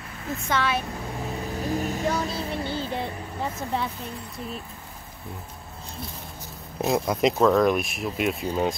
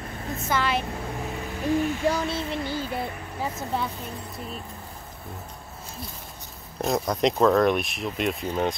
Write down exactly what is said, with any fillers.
inside. And you don't even eat it. That's a bad thing to eat. Well, I think we're early. She'll be a few minutes.